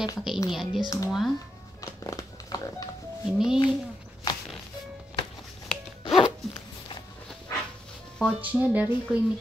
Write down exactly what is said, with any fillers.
Saya pakai ini aja semua. Ini pouchnya dari Clinique